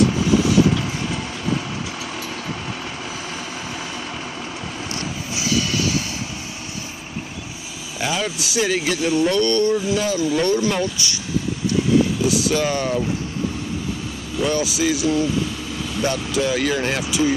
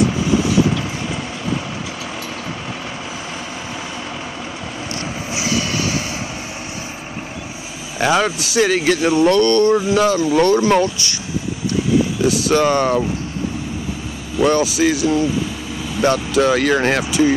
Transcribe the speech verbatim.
Out at the city, getting a load, load of mulch. This uh, well season, about a year and a half, two